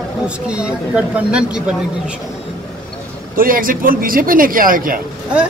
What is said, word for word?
उसकी गठबंधन की बनेगी। तो ये एग्जिट पोल बीजेपी ने किया है क्या है?